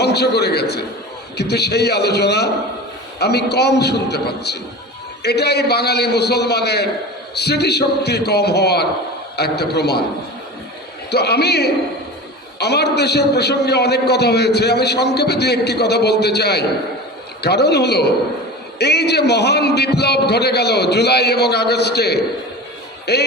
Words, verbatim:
ধ্বংস করে গেছে, কিন্তু সেই আলোচনা আমি কম শুনতে পাচ্ছি। এটাই বাঙালি মুসলমানের স্মৃতিশক্তি কম হওয়ার একটা প্রমাণ। তো আমি আমার দেশের প্রসঙ্গে অনেক কথা হয়েছে, আমি সংক্ষেপে দু একটি কথা বলতে চাই। কারণ হলো এই যে মহান বিপ্লব ঘটে গেল জুলাই এবং আগস্টে,